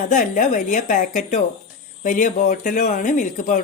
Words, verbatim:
അതല്ല വലിയ പാക്കറ്റോ വലിയ ബോട്ടിലോ ആണ് മിൽക്ക് പൗഡർ